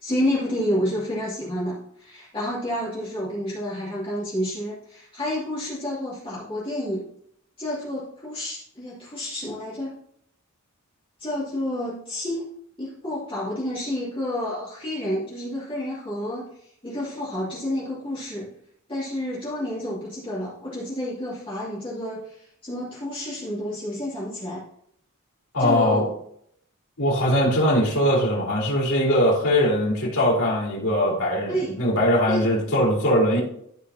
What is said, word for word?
所以那部电影我是非常喜欢的。然后第二个就是我跟你说的《海上钢琴师》，还有一部是叫做法国电影，叫做都市，哎呀，都市什么来着？叫做青，一部法国电影是一个黑人，就是一个黑人和一个富豪之间的一个故事，但是中文名字我不记得了，我只记得一个法语叫做什么都市什么东西，我现在想不起来。就哦，我好像知道你说的是什么，好像是不是一个黑人去照看一个白人，那对个白人好像对是坐着坐着轮椅。